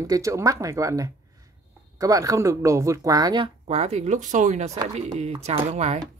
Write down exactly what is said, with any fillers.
cái chỗ mắc này các bạn này. Các bạn không được đổ vượt quá nhá. Quá thì lúc sôi nó sẽ bị trào ra ngoài.